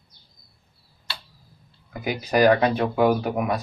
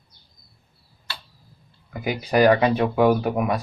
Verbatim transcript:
Oke, saya akan coba untuk memasak